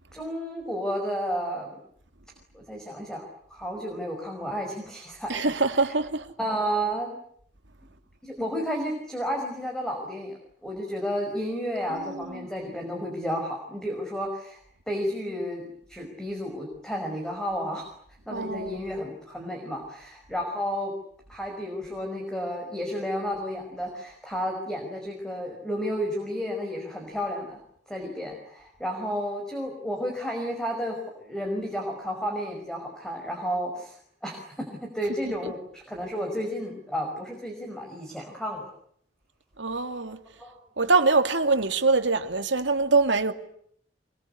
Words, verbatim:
中国的，我再想想，好久没有看过爱情题材了。呃，我会看一些就是爱情题材的老电影，我就觉得音乐呀各方面在里边都会比较好。你比如说悲剧是鼻祖《泰坦尼克号》啊，那它的音乐很很美嘛。然后还比如说那个也是雷昂纳多演的，他演的这个《罗密欧与朱丽叶》，那也是很漂亮的在里边。然后就我会看，因为他的人比较好看，画面也比较好看。然后对，这种可能是我最近啊、呃，不是最近吧，以前看过。哦，我倒没有看过你说的这两个，虽然他们都蛮有